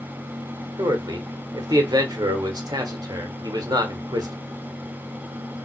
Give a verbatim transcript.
Assuredly, if the adventurer was taciturn, he was not inquisitive.